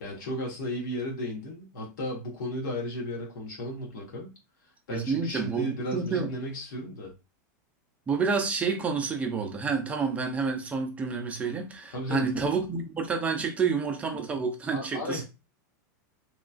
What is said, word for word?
Yani çok aslında iyi bir yere değindin. Hatta bu konuyu da ayrıca bir ara konuşalım mutlaka. Ben çünkü Kesinlikle şimdi bu biraz çünkü dinlemek istiyorum da. bu biraz şey konusu gibi oldu. He, tamam ben hemen son cümlemi söyleyeyim. Tabii tabii Hani buyur. tavuk mu yumurtadan çıktı, yumurta mı tavuktan A- çıktı? Aynen.